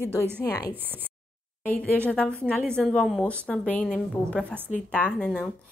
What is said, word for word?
e dois reais. Aí eu já tava finalizando o almoço também, né, pra facilitar, né, não.